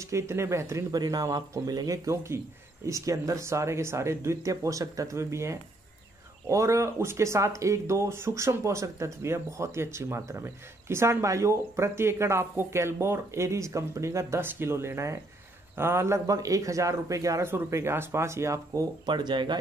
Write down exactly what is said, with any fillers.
इसके इतने बेहतरीन परिणाम आपको मिलेंगे क्योंकि इसके अंदर सारे के सारे द्वितीय पोषक तत्व भी हैं और उसके साथ एक दो सूक्ष्म पोषक तत्व भी है बहुत ही अच्छी मात्रा में। किसान भाइयों, प्रति एकड़ आपको कैलबोर एरीज कंपनी का दस किलो लेना है, लगभग एक हजार रुपये ग्यारह सौ रुपये के आसपास ये आपको पड़ जाएगा।